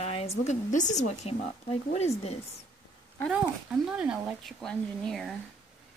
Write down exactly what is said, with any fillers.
Guys, look at this is what came up. Like, what is this? I don't, I'm not an electrical engineer.